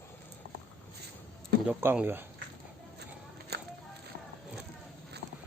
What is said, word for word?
ยกกล้องดีกว่า